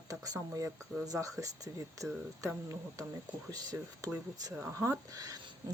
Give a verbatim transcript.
так само як захист від темного там якогось впливу, це агат.